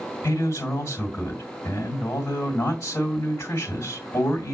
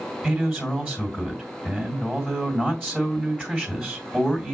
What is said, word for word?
Potatoes are also good, and although not so nutritious or